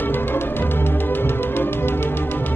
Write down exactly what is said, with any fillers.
(no speech)